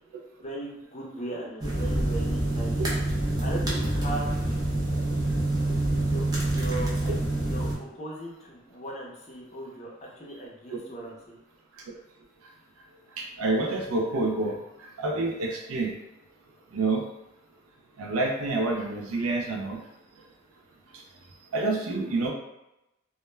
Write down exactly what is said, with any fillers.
very good way and in a very very nice way. I don't know if you have you're you're you're opposing to what I'm saying or you're actually against what I'm saying. I wanted to oppose, but having explained, you know, enlightening about the resilience and all, I just feel, you know,